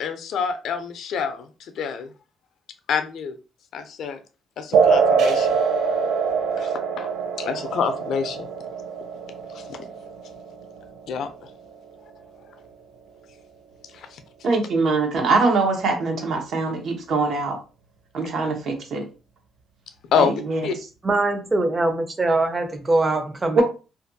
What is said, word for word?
and saw El Michelle today, I knew. I said, that's a confirmation. That's a confirmation. Yeah. Thank you, Monica. I don't know what's happening to my sound. It keeps going out. I'm trying to fix it. Oh, yes. Mine too, El Michelle. I had to go out and come in.